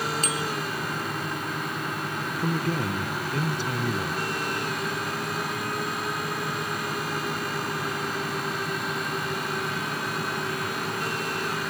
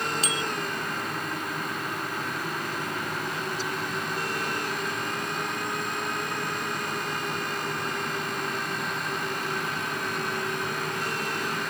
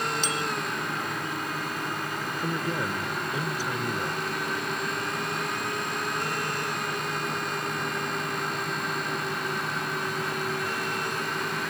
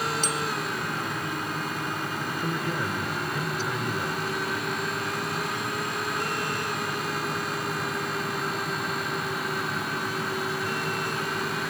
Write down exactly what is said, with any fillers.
Come again, anytime you're ready.